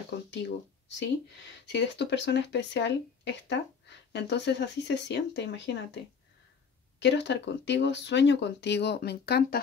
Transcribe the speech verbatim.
contigo, ¿sí? Si es tu persona especial esta, entonces así se siente, imagínate. Quiero estar contigo, sueño contigo, me encanta